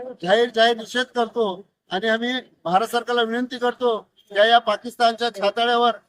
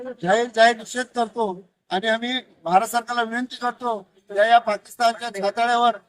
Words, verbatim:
जाहीर जाहीर निषेध करतो आणि आम्ही भारत सरकारला विनंती करतो या या पाकिस्तानच्या छाताड्यावर